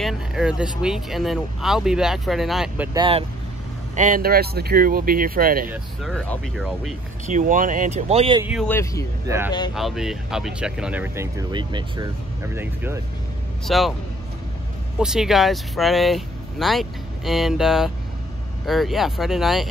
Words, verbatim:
or this week, and then I'll be back Friday night, but Dad and the rest of the crew will be here Friday. Yes, sir. I'll be here all week. Q one and two. Well, yeah, you live here. Yeah, okay? I'll be I'll be checking on everything through the week, make sure everything's good. So, we'll see you guys Friday night, and uh, or yeah, Friday night.